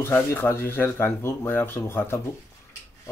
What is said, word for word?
सादी काजी शहर कानपुर, मैं आपसे मुखातब हूँ